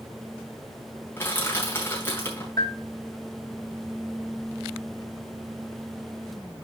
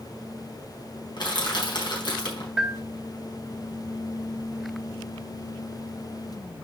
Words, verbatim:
(no speech)